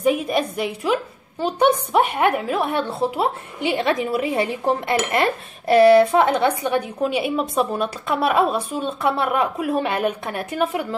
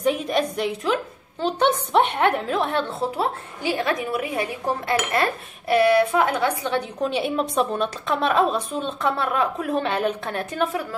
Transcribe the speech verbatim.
زيت الزيتون. وحتى الصباح عاد عملوا هذه الخطوه اللي غادي نوريها لكم الان. آه فالغسل غادي يكون يا اما بصابونه القمر او غسول القمر، كلهم على القناه. لنفرض